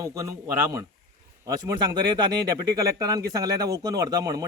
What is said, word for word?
ओकून व्हरा म्हण अशें म्हूण सांगतरीत आनी डेप्युटी कलेक्टरान कितें सांगलें ओकून व्हरता म्हण